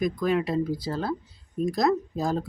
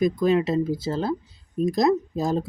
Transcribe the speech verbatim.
ఎక్కువైనట్టు అనిపించాలా. ఇంకా యాలకులు